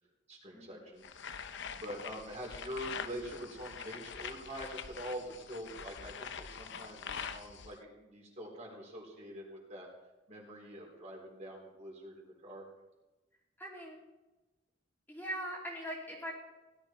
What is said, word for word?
string section. But um, has your relationship with songs changed over time, if at all? Is it still, like, I think that sometimes these songs, like, you still kind of associate it with that memory of driving down the blizzard in the car? I mean, yeah, I mean, like, if I